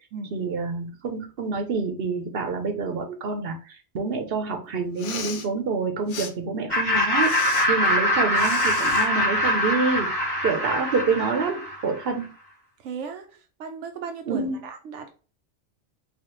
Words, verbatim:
Ừm. Thì, ờ, không không nói gì vì bảo là bây giờ bọn con là bố mẹ cho học hành đến nơi đến chốn rồi, công việc thì bố mẹ không nói, nhưng mà lấy chồng á thì chẳng ai mà lấy chồng đi, kiểu, tạo áp lực với nó lắm, khổ thân. Thế á? Bao mới có bao nhiêu tuổi mà Ừm. đã đã